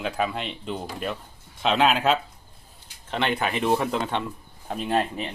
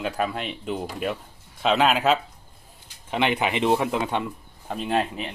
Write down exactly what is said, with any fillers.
การทำให้ดูเดี๋ยวข่าวหน้านะครับข่าวหน้าจะถ่ายให้ดูขั้นตอนการทำทำยังไงนี่